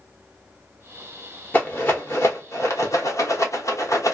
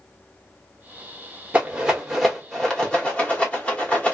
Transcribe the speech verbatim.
(no speech)